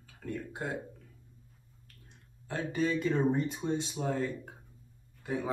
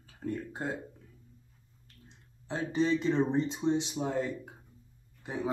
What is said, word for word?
I need a cut. I did get a retwist, like, I think like